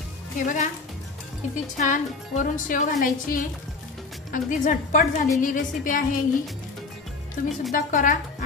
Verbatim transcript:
हे बघा किती छान वरून शेव घालायची आहे. अगदी झटपट झालेली रेसिपी आहे ही. तुम्ही सुद्धा करा.